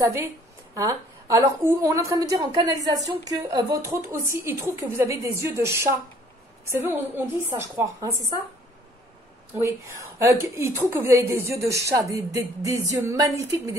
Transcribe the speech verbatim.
Vous savez, hein? Alors, où on est en train de me dire en canalisation que euh, votre hôte aussi, il trouve que vous avez des yeux de chat. Vous savez, on, on dit ça, je crois, hein, c'est ça? Oui. Euh, il trouve que vous avez des yeux de chat, des, des, des yeux magnifiques, mais des